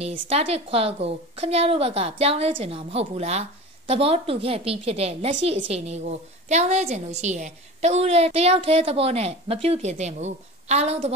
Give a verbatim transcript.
started ခွာကိုခမရတို့ဘက်ကပြောင်းလဲကျင်တာမဟုတ်ဘူးလားသဘောတူခဲ့ပြီးဖြစ်တဲ့လက်ရှိအခြေအနေကိုပြောင်းလဲကျင်လို့ရှိရင်တူတဲ့တယောက်တည်းသဘောနဲ့မပြုတ်ပြသင့်ဘူးအားလုံး